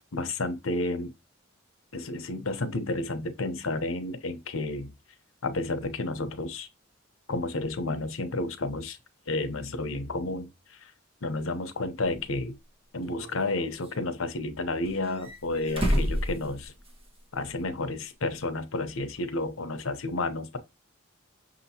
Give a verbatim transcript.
bastante, es, es bastante interesante pensar en, en que a pesar de que nosotros como seres humanos siempre buscamos eh, nuestro bien común, no nos damos cuenta de que en busca de eso que nos facilita la vida o de aquello que nos hace mejores personas, por así decirlo, o nos hace humanos,